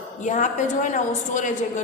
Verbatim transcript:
यहाँ पे जो है ना वो स्टोरेज है